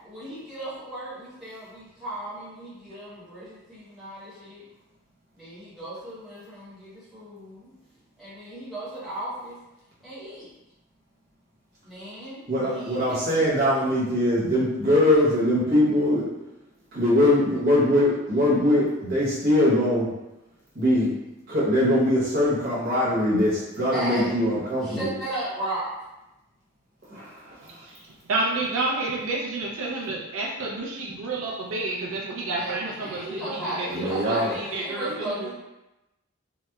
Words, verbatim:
When he get up for work, we stay up, we call him when he get up and brush his teeth and all that shit. Then he goes to the lunchroom and get his food. And then he goes to the office and eat. Then what, I, what I'm saying, Dominique, is them girls and them people they work, work with, work with, they still gonna be, there's gonna be a certain camaraderie that's gonna make you uncomfortable. Shut that up, Rob. Dominique, go ahead and message him and tell him to ask her, do she grill up a bed? Because that's what he got to find her somewhere to live. He can get that girl.